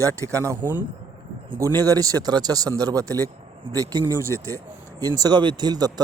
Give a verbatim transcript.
या ठिकाणाहून गुन्हेगारी क्षेत्राच्या संदर्भातील एक ब्रेकिंग न्यूज येते। इंचगाव येथील दत्त